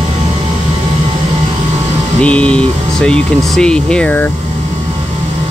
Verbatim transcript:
The, so you can see here